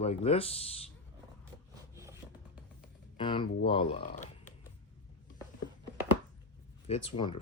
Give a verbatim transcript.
like this, and voila. It's wonderful.